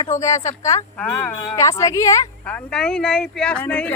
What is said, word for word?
हो गया सबका। हाँ, प्यास लगी है? हाँ, नहीं नहीं प्यास नहीं।